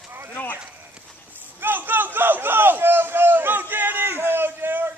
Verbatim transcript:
Go, go, go, go! Go, Danny!